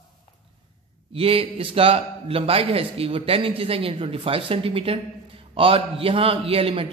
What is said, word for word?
ये इसका लंबाई जो है इसकी वो टेन इंचेस है, यानी ट्वेंटी फाइव सेंटीमीटर। और यहाँ ये एलिमेंट